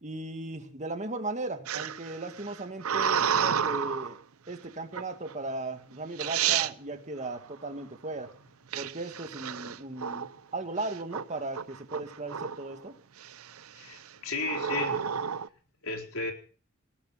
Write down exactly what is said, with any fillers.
y de la mejor manera, aunque lastimosamente creo que este campeonato para Ramiro Vaca ya queda totalmente fuera, porque esto es un, un, algo largo, ¿no? Para que se pueda esclarecer todo esto. Sí, sí. Este,